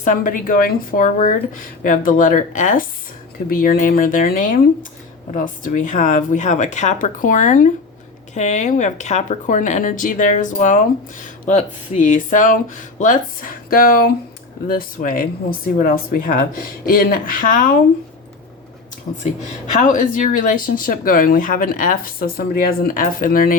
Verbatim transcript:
somebody going forward. We have the letter S, could be your name or their name. What else do we have? We have a Capricorn. Okay, we have Capricorn energy there as well. Let's see. So let's go this way. We'll see what else we have. In how, let's see, how is your relationship going? We have an F, so somebody has an F in their name.